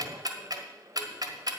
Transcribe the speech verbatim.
(no speech)